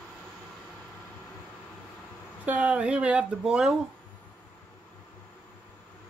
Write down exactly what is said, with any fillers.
So here we have the boil.